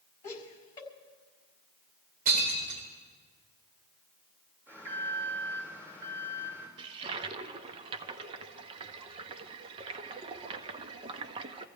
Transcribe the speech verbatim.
(no speech)